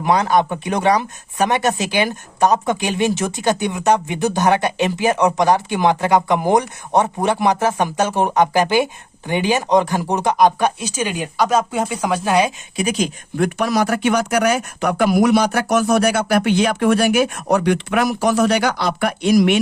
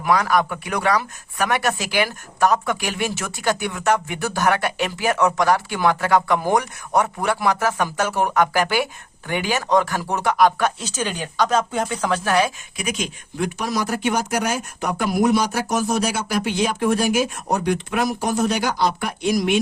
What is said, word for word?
मान आपका किलोग्राम, समय का सेकेंड, ताप का केल्विन, ज्योति का तीव्रता, विद्युत धारा का एम्पियर और पदार्थ की मात्रा का आपका मोल और पूरक मात्रा, समतल कोण आपका यहाँ पे रेडियन और घनकोण का आपका स्टेरेडियन। अब आपको यहाँ पे समझना है कि देखिए व्युत्पन्न मात्रा की बात कर रहे हैं तो आपका मूल मात्रा कौन सा हो जाएगा आपका यहाँ पे ये आपके हो जाएंगे और व्युत्पन्न कौन सा हो जाएगा आपका इन मेन